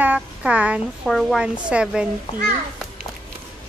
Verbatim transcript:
can for one seventy.